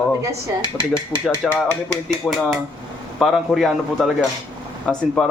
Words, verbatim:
Matigas siya. Matigas po siya. At saka kami po yung tipo na parang Koreano po talaga. As in, parang